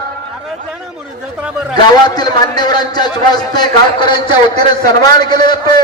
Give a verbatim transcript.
गावातील मान्यवरांच्या हस्ते गावकऱ्यांच्या वतीने सन्मान केले जातो।